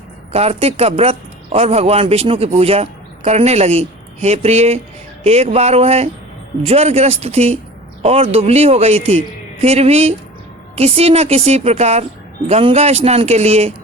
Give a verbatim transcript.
कार्तिक का व्रत और भगवान विष्णु की पूजा करने लगी। हे प्रिय, एक बार वह ज्वरग्रस्त थी और दुबली हो गई थी, फिर भी किसी न किसी प्रकार गंगा स्नान के लिए